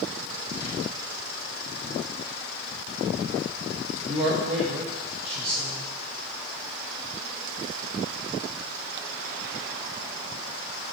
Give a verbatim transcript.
You are acquainted, she said.